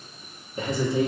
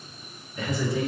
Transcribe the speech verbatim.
the hesitation